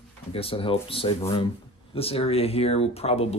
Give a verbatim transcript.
I guess that helps save room. This area here will probably